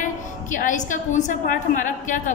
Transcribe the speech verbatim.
कि आइज़ का कौन सा पार्ट हमारा क्या